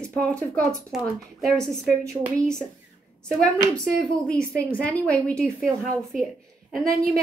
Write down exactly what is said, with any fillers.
It's part of God's plan. There is a spiritual reason. So when we observe all these things anyway, we do feel healthier. And then you may